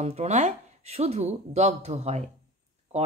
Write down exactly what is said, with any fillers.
যন্ত্রণায় শুধু দগ্ধ হয়।